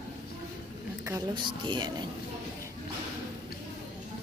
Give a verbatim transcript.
Acá los tienen.